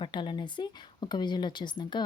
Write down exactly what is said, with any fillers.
పట్టాలనేసి ఒక విజిల్ వచ్చేసినాక